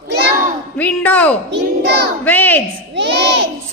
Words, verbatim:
Window. Window. Vase. Vase.